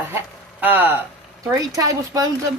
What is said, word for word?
uh, three tablespoons of